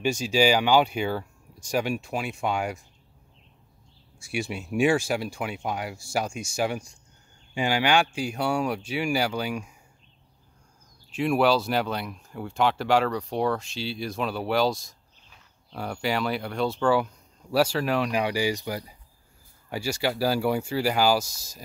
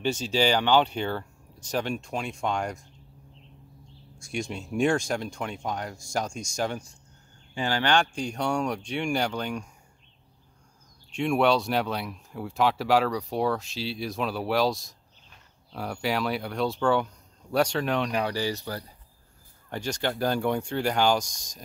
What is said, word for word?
Busy day. I'm out here at seven twenty-five, excuse me, near seven twenty-five Southeast seventh, and I'm at the home of June Neveling, June Wells Neveling. And we've talked about her before. She is one of the Wells uh, family of Hillsboro. Lesser known nowadays, but I just got done going through the house